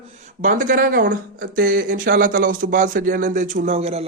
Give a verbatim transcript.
ਬੰਦ ਕਰਾਂਗਾ ਹੁਣ ਤੇ ਇਨਸ਼ਾਅੱਲਾ ਤਾਲਾ ਉਸ ਤੋਂ ਬਾਅਦ ਫਿਰ ਜੇ ਇਹਨਾਂ ਦੇ ਚੂਨਾ ਵਗੈਰਾ